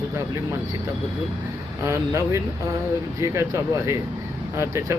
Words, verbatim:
सुद्धा आपली मानसिकता बदलून नवीन जे काय चालू आहे त्याच्या